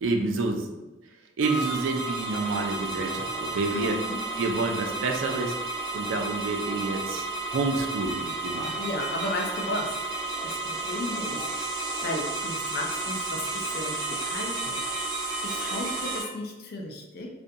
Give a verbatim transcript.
Ebenso ebenso sind wie die normale Gesellschaft. Okay, wir wir wollen was Besseres und darum werden wir jetzt Homeschooling machen. Ja, aber weißt du was? Das Problem hier ist, weil du fragst uns, was ist denn für Haltung? Ich halte es nicht für richtig,